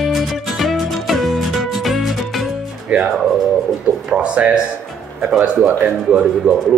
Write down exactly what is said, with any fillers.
Ya, uh, untuk proses F L S dua M dua ribu dua puluh